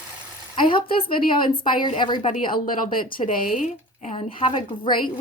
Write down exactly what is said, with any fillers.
I hope this video inspired everybody a little bit today, and have a great week.